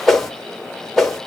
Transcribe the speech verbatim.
(no speech)